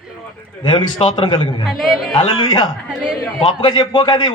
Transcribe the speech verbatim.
దేవునికి స్తోత్రం కలిగింది. హల్లెలూయా. గొప్పగా చెప్పుకోకది